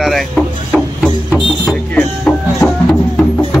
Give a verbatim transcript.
देखिए